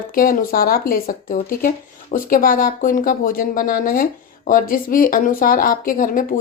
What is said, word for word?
के अनुसार आप ले सकते हो, ठीक है। उसके बाद आपको इनका भोजन बनाना है और जिस भी अनुसार आपके घर में